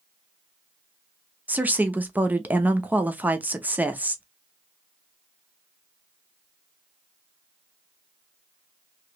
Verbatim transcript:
Cersei was voted an unqualified success.